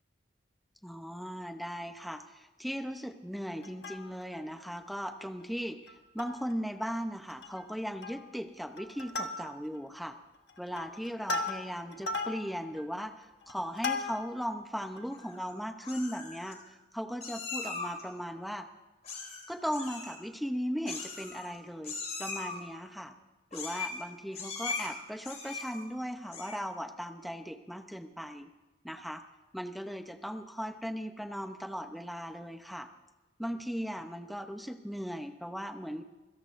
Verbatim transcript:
อ๋อได้ค่ะที่รู้สึกเหนื่อยจริงๆเลยอะนะคะก็ตรงที่บางคนในบ้านนะคะเขาก็ยังยึดติดกับวิธีเก่าๆอยู่ค่ะเวลาที่เราพยายามจะเปลี่ยนหรือว่าขอให้เขาลองฟังลูกของเรามากขึ้นแบบเนี้ยเขาก็จะพูดออกมาประมาณว่าก็โตมากับวิธีนี้ไม่เห็นจะเป็นอะไรเลยประมาณเนี้ยค่ะหรือว่าบางทีเขาก็แอบประชดประชันด้วยค่ะว่าเราอะตามใจเด็กมากเกินไปนะคะ มันก็เลยจะต้องคอยประนีประนอมตลอดเวลาเลยค่ะบางทีอะมันก็รู้สึกเหนื่อยเพราะว่าเหมือน